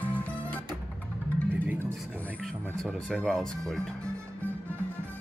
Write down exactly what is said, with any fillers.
Bewegungserreich, schau mal, jetzt hat er selber ausgeholt.